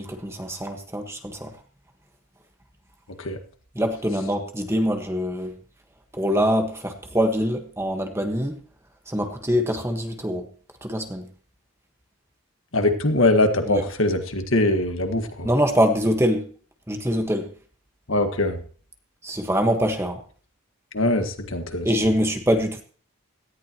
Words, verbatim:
quatre mille cinq cents, et cetera, juste comme ça. Ok. Et là, pour te donner un ordre d'idée, moi, je... pour là, pour faire trois villes en Albanie, ça m'a coûté quatre-vingt-dix-huit euros pour toute la semaine. Avec tout, ouais, là, t'as pas Ouais. encore fait les activités et la bouffe, quoi. Non, non, je parle des hôtels. Juste les hôtels. Ouais, ok. Ouais, C'est vraiment pas cher, hein. ouais, c'est ça qui est Et intéressant. je me suis pas du tout